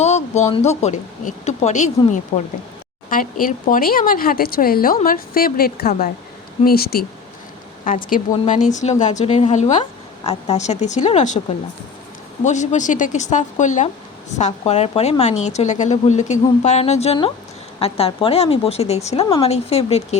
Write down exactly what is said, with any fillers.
চোখ বন্ধ করে একটু পরেই ঘুমিয়ে পড়বে। আর এরপরেই আমার হাতে চলে এলো আমার ফেভারিট খাবার মিষ্টি। আজকে বোন বানিয়েছিল গাজরের হালুয়া আর তার সাথে ছিল রসগোল্লা। বসে বসে এটাকে সার্ভ করলাম। সার্ভ করার পরে মা নিয়ে চলে গেল ভুল্লুকে ঘুম পাড়ানোর জন্য। আর তারপরে আমি বসে দেখছিলাম আমার এই ফেভারিট কেক।